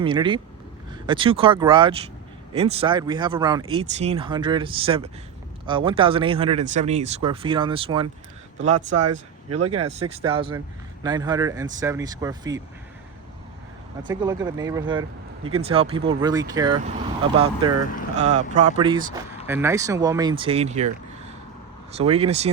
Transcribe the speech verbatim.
community, a two-car garage. Inside we have around eighteen hundred seven uh one thousand eight hundred seventy-eight square feet on this one. The lot size, you're looking at six thousand nine hundred seventy square feet. Now take a look at the neighborhood. You can tell people really care about their uh properties, and nice and well maintained here. So what you're gonna see